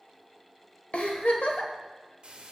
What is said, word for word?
(no speech)